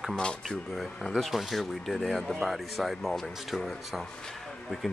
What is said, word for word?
come out too good. Now this one here we did add the body side moldings to it, so we can